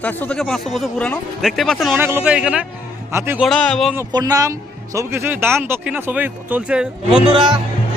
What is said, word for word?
চারশো থেকে পাঁচশো বছর পুরানো। দেখতে পাচ্ছেন অনেক লোক এখানে হাতি ঘোড়া এবং প্রণাম সব কিছুই দান দক্ষিণা সবই চলছে বন্ধুরা।